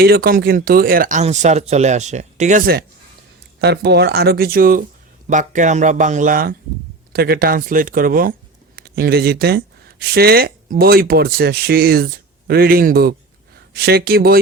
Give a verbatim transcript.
এইরকম কিন্তু এর আনসার চলে আসে, ঠিক আছে। তারপর আরও কিছু বাক্যের আমরা বাংলা থেকে ট্রান্সলেট করব ইংরেজিতে। সে বই পড়ছে, শি ইজ রিডিং বুক। সে কি বই